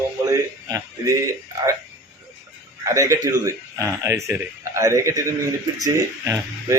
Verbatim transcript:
നമ്മള് ഇത് അരയെ കെട്ടിയിടുന്നത് അരയെ കെട്ടിയിട്ട് മീനെ പിടിച്ച്